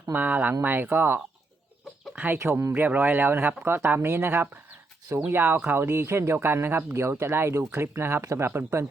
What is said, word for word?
มาหลังใหม่ก็ให้ชมเรียบร้อยแล้วนะครับก็ตามนี้นะครับสูงยาวเขาดีเช่นเดียวกันนะครับเดี๋ยวจะได้ดูคลิปนะครับสำหรับเพื่อนๆ